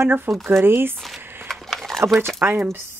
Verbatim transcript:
wonderful goodies, which I am so